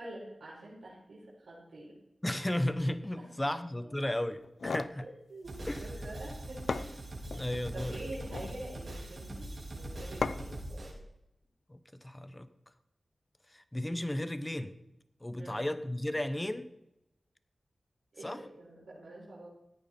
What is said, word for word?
عشان تحديث خطير. صح، شطورة قوي. ايوه طب دول. ايه الحاجة اللي وبتتحرك، بتمشي من غير رجلين، وبتعيط من غير عينين. ايه صح؟ ده؟ لا، مالهاش علاقة.